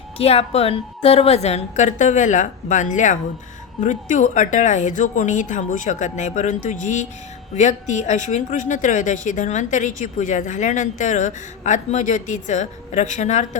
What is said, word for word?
की आपण सर्वजण कर्तव्याला बांधले आहोत. मृत्यू अटळ आहे, जो कोणीही थांबवू शकत नाही. परंतु जी व्यक्ती अश्विन कृष्ण त्रयोदशी धन्वंतरीची पूजा झाल्यानंतर आत्मज्योतीचं रक्षणार्थ